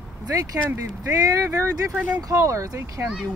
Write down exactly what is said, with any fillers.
They can be very, very different in colors. They can be